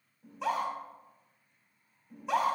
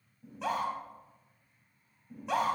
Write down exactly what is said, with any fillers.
(no speech)